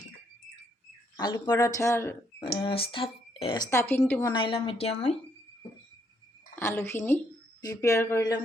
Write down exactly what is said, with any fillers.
আলু পৰঠাৰ ষ্টাফ ষ্টাফিংটো বনাই ল'ম। এতিয়া মই আলুখিনি প্ৰিপেয়াৰ কৰি ল'ম।